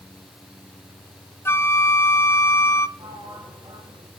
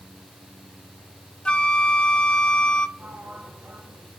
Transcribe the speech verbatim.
(no speech)